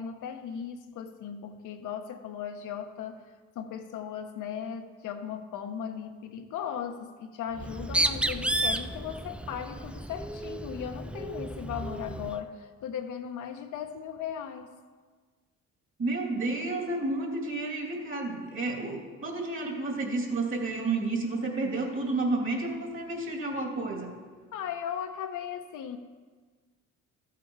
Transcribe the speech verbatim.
até risco, assim, porque igual você falou, agiota são pessoas, né, de alguma forma ali perigosas, que te ajudam, mas eles querem que você pague tudo certinho, e eu não tenho esse valor agora. Tô devendo mais de dez mil reais. Meu Deus, é muito dinheiro. E vem cá, é, o- todo o dinheiro que você disse que você ganhou no início, você perdeu tudo novamente ou você investiu em alguma coisa? Ah, eu acabei assim.